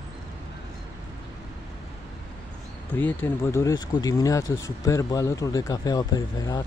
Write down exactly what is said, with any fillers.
Prieteni, vă doresc o dimineață superbă alături de cafeaua Periferat.